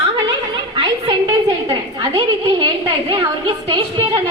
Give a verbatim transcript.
ಆಮೇಲೆ ಐದು ಸೆಂಟೆನ್ಸ್ ಹೇಳ್ತಾರೆ. ಅದೇ ರೀತಿ ಹೇಳ್ತಾ ಇದ್ರೆ ಅವ್ರಿಗೆ ಸ್ಟೇಜ್ ಫಿಯರ್